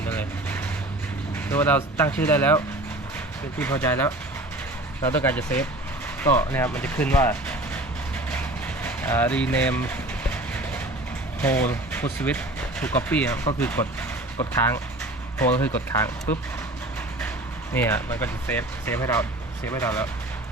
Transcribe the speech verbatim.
เลยดูเราตั้งชื่อได้แล้วเป็นที่พอใจแล้วเราต้องการจะเซฟก็เนี่ยมันจะขึ้นว่า rename hold put switch to copy ครับก็คือกดกดค้าง hold ก็คือกดค้างปุ๊บเนี่ยมันก็จะเซฟเซฟให้เราเซฟให้เราแล้ว